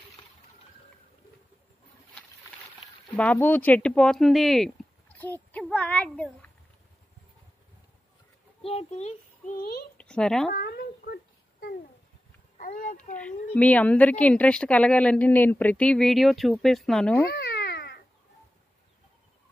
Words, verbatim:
బాబు చెట్టు పోతుంది. చెట్టు బాదు. సరే, మీ అందరికీ ఇంట్రెస్ట్ కలగాలంటే నేను ప్రతి వీడియో చూపిస్తున్నాను.